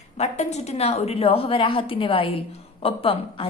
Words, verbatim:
വട്ടം ചുറ്റുന്ന ഒരു ലോഹവരാഹത്തിന്റെ വായിൽ, ഒപ്പം